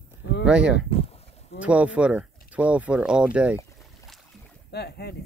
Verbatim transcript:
Mm-hmm. Right here. twelve footer. twelve footer all day. That head